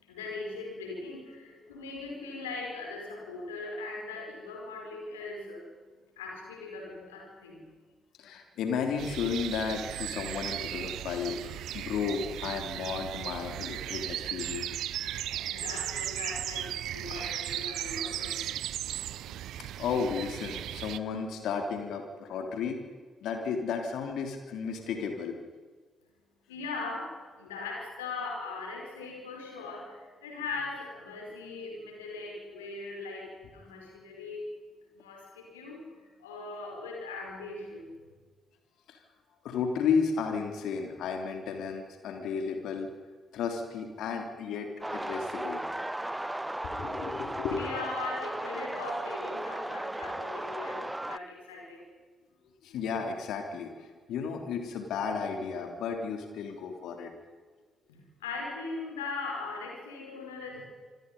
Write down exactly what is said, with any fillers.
the age is breaking to make me feel like a supporter and the ego modeling is actually becoming a thing. Imagine showing that to someone in two thousand five. Bro, I want my electric S U V. Oh, listen, someone starting up Rotary. That is that sound is unmistakable. Yeah, that's the R S A for sure. It has busy metallic weird like a machinery mosquito uh, with ambition. Rotaries are insane, high maintenance, unreliable, thrusty, and yet irreversible. They are built for daily survival, but exciting. Yeah, exactly. You know it's a bad idea, but you still go for it. I think the R X eight is